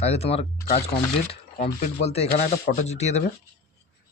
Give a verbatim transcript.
তাহলে তোমার কাজ কমপ্লিট। কমপ্লিট বলতে এখানে একটা ফটো চিটিয়ে দেবে।